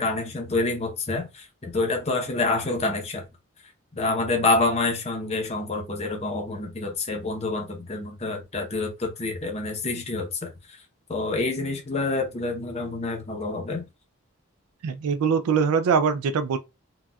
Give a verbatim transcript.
Connection তৈরি হচ্ছে, কিন্তু ওইটা তো আসলে আসল কানেকশন। আমাদের বাবা মায়ের সঙ্গে সম্পর্ক যেরকম অবনতি হচ্ছে, বন্ধু বান্ধবদের মধ্যে একটা দূরত্ব তৈ- মানে সৃষ্টি হচ্ছে। তো এই জিনিসগুলা তুলে ধরা মনে হয় ভালো হবে। হ্যাঁ, এগুলো তুলে ধরা যায়। আবার যেটা বল-